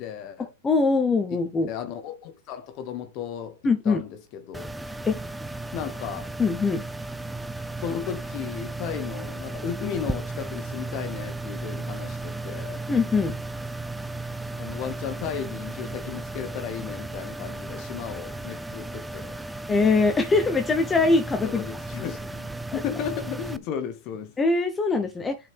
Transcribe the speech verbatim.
で、あ、おおおおおお。行って、あの、お奥さんと子供と行ったんうんうん。ですけど、え、なんか、うんうん。その時、タイの、なんか、う海の近くに住みたいねっていう風に話してて、うんうん。あの、ワンチャンタイに住宅見つけれたらいいねみたいな感じで島を巡ってて、ええ、めちゃめちゃいい家族そうなんです。そうですそうです。ええ、そうなんですね。え、